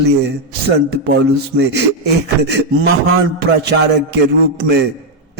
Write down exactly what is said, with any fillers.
लिए संत पौलुस ने एक महान प्रचारक के रूप में